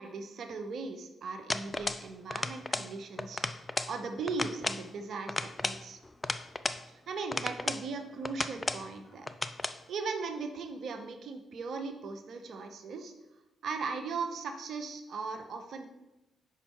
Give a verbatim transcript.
These subtle ways are immediate environment conditions or the beliefs and the desires of us. I mean, that could be a crucial point there. Even when we think we are making purely personal choices, our idea of success are often